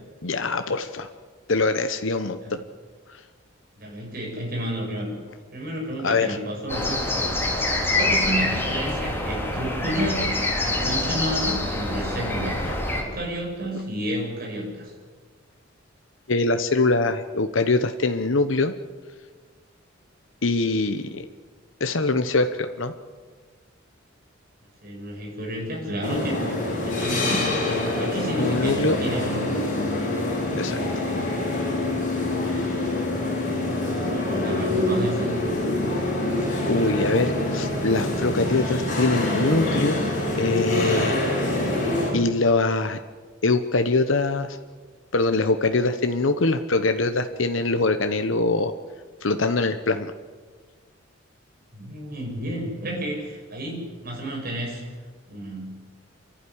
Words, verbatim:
Ya, porfa. Te lo agradecería un montón. Dale, ahí te, ahí te mando primero. Primera A pregunta que me ver. pasó fue, ¿cuáles son las diferencias estructurales mencionadas entre células procariotas y eucariotas? Que las células eucariotas tienen núcleo y esa es la principal, creo, ¿no? Las células eucariotas, claro, tienen tienen núcleo. ¿Y qué significa eso? ¿Qué Núcleo, quiere eso? exacto. A ver, responde eso. Uy, a ver, las procariotas tienen núcleo eh, y las eucariotas, perdón, las eucariotas tienen núcleo y las procariotas tienen los organelos flotando en el plasma. Bien, bien, bien. Ves que ahí más o menos tenés un,